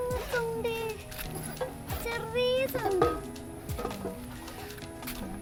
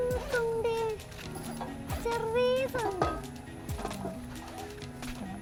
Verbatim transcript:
sound ചെറിയ sound